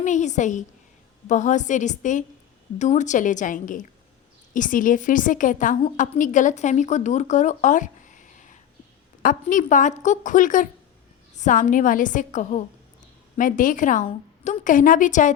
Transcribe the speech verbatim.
में ही सही बहुत से रिश्ते दूर चले जाएंगे। इसीलिए फिर से कहता हूँ, अपनी गलतफहमी को दूर करो और अपनी बात को खुलकर सामने वाले से कहो। मैं देख रहा हूँ तुम कहना भी चाहते